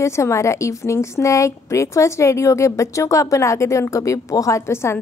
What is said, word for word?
हमारा evening snack breakfast ready हो गए। बच्चों को आप बना के दें, उनको भी बहुत पसंद